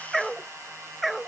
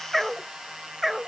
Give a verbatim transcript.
(no speech)